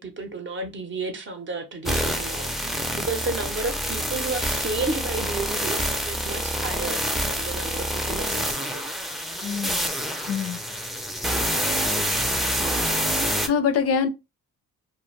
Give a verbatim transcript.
people do not deviate from the traditional way, because the number of people who have failed by doing this is much higher than the number of people who have succeeded. Uh, but again,